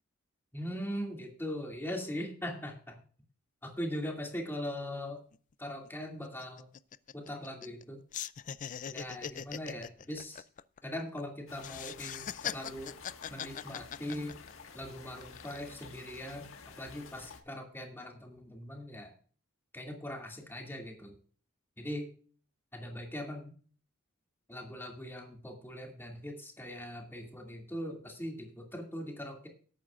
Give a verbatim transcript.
Hmm, gitu. Iya sih. Aku juga pasti kalau karaokean bakal putar lagu itu. Ya, gimana ya? Bis kadang kalau kita mau in, terlalu menikmati lagu Maroon five sendirian, apalagi pas karaokean bareng temen-temen ya, kayaknya kurang asik aja gitu. Jadi ada baiknya emang lagu-lagu yang populer dan hits kayak Payphone itu pasti diputer tuh di karaoke.